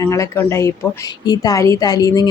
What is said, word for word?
ഞങ്ങളൊക്കെ ഉണ്ടായി. ഇപ്പോൾ ഈ താലി താലിന്ന്